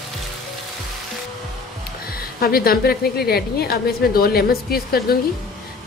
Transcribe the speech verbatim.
अब ये दम पे रखने के लिए रेडी है। अब मैं इसमें दो लेमन स्क्वीज़ कर दूंगी